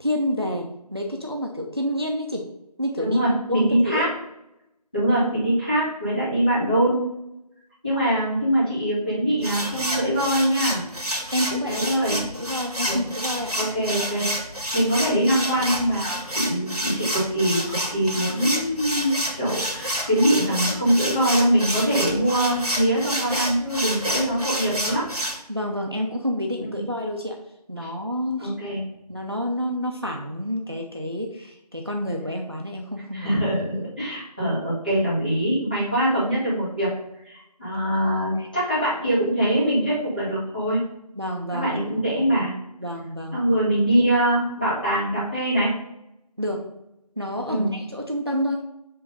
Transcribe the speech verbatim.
thiên về mấy cái chỗ mà, kiểu, thiên nhiên ấy chị, như kiểu Đúng đi rồi, Buôn Đôn mình các đi thứ thác. ấy. Đúng rồi, mình đi thác với lại đi Bản Đôn. Nhưng mà nhưng mà chị khuyến nghị là không cưỡi voi nha. Em cũng vậy, em ơi. Cưỡi voi, em không cưỡi voi ạ. Ô kê, ô kê. Mình có thể đi tham quan nhưng mà chị chị cực kỳ, cực kỳ muốn, kiểu, khuyến nghị rằng không cưỡi voi đâu, mình có thể mua mía xong voi ăn chứ đừng cưỡi nó tội nghiệp nó lắm. Vâng, vâng, em cũng không ý định cưỡi voi đâu chị ạ. Nó Ô kê. nó nó nó nó phản cái cái cái con người của em quá nên em không không dám. Ờ, ô kê, đồng ý. May quá thống nhất được một việc. Ờ, chắc các bạn kia cũng thế, mình thuyết phục là được thôi. Vâng, Các vâng, bạn ấy cũng dễ mà. vâng, vâng. Xong rồi mình đi, ơ, bảo tàng cà phê này. Được, nó ở ngay Ừm. chỗ trung tâm thôi.